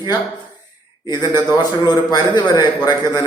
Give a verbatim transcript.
ഇതിന്റെ ദോഷങ്ങൾ ഒരു പരിധി വരെ കുറയ്ക്കുന്നതിന്